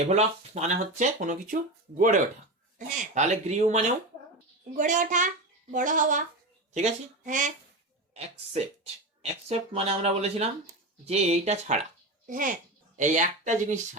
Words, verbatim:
Develop মানে হচ্ছে কোনো কিছু গড়ে ওঠা। হ্যাঁ, তাহলে গ্রিউ মানেও গড়ে ওঠা, বড় হওয়া। ঠিক আছে। হ্যাঁ। অ্যাকসেপ্ট, অ্যাকসেপ্ট মানে আমরা বলেছিলাম যে এইটা ছাড়া, হ্যাঁ এই একটা জিনিস ছাড়া